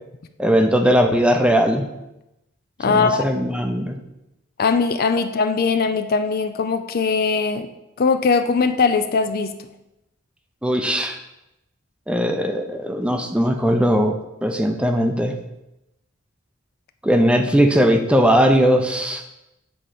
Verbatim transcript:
eventos de la vida real. Se me hace manga. A mí, a mí también, a mí también, como que, como que documentales te has visto. Uy, eh, no, no me acuerdo recientemente. En Netflix he visto varios.